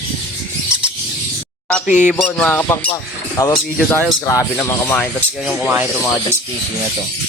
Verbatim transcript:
Happy Ibon mga kapakpak. Kaba video tayo. Grabe naman kumain. Tapos ganyan kumain itong mga G T C na to.